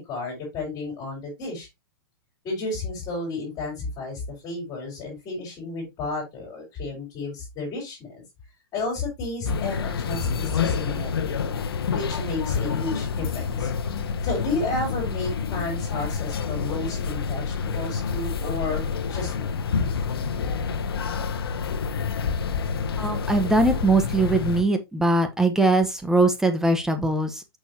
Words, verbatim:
vinegar depending on the dish. Reducing slowly intensifies the flavors, and finishing with butter or cream gives the richness. I also taste and adjust the seasoning at home, which makes a huge difference. So, do you ever make pan sauces for roasting vegetables too, or just meat? Um, I've done it mostly with meat, but I guess roasted vegetables